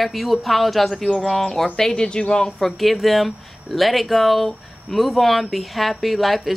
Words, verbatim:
If you apologize if you were wrong, or if they did you wrong, forgive them, let it go, move on, be happy. Life is